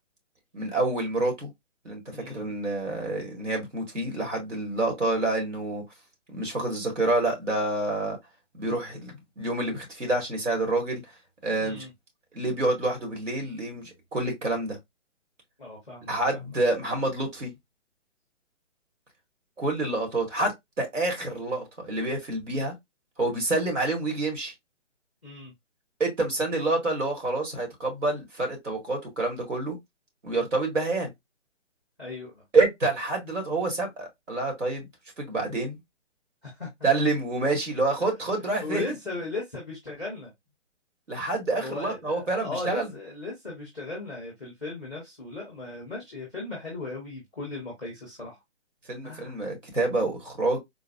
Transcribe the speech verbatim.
من أول مراته اللي أنت فاكر إمم. إن إن هي بتموت فيه، لحد اللقطة لقى إنه مش فاقد الذاكرة، لأ ده بيروح ال اليوم اللي بيختفي فيه ده عشان يساعد الراجل، آآ مش إمم. ليه بيقعد لوحده بالليل، ليه مش كل الكلام ده. آه فاهمك، لحد فاهمك. محمد لطفي. كل اللقطات، حتى آخر لقطة اللي بيقفل بيها هو بيسلِّم عليهم وييجي يمشي. إمم. أنت مستني اللقطة اللي هو خلاص هيتقبّل فرق الطبقات والكلام ده كلّه، ويرتبط بهيام. أيوه. أنت لحد دلوقتي هو ساب قال لها طيب أشوفِك بعدين، سلِّم وماشي، اللي هو خُد، خُد رايح فين؟ ولسه لسه بيشتغلنا. لحد آخر هو لقطة هو فعلًا آه بيشتغل. لسه لسه بيشتغلنا في الفيلم نفسه، لأ ما ماشي فيلم حلو أوي بكل المقاييس الصراحة. فيلم فيلم كتابة وإخراج